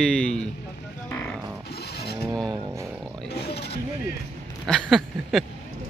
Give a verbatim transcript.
Oh, oh, ayan.